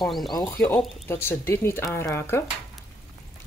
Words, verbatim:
gewoon een oogje op dat ze dit niet aanraken.